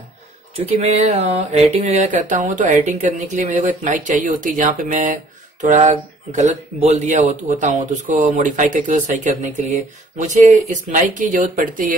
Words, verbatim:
क्योंकि मैं एडिटिंग वगैरह करता हूँ तो एडिटिंग करने के लिए मेरे को एक माइक चाहिए होती है, जहाँ पे मैं थोड़ा गलत बोल दिया हो, होता हूँ तो उसको मॉडिफाई करके सही करने के लिए मुझे इस माइक की जरूरत पड़ती है।